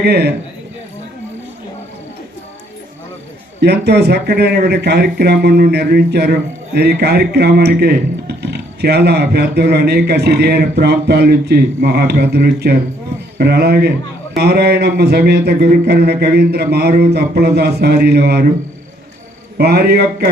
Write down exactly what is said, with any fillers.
ఎంతో చక్కటైన కార్యక్రమాన్ని నిర్వహించారు. ఈ కార్యక్రమానికి చాలా పెద్దలు అనేక సిరియర్ ప్రాంతాల నుంచి మహా పెద్దలు వచ్చారు. మరి అలాగే నారాయణమ్మ సమేత గురుకరుణ కవీంద్ర మారు తప్పలదాసార్యుల వారు వారి యొక్క